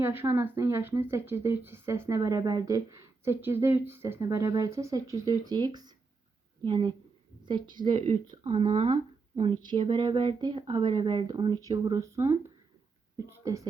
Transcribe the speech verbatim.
yaşı anasının yaşının səkkizdə üç hissəsinə bərabərdir. səkkizdə üç hissəsinə bərabərdirsə səkkizdə üç x, yəni səkkizdə üç ana on ikiyə bərabərdir. A bərabərdir on iki vurulsun üç də